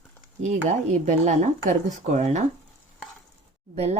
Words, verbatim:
ಈಗ ಈ ಬೆಲ್ಲನ ಕರಗಿಸ್ಕೊಳ್ಳೋಣ. ಬೆಲ್ಲ